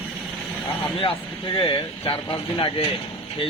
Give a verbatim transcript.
আমি আজকে থেকে চার পাঁচ দিন আগে সেই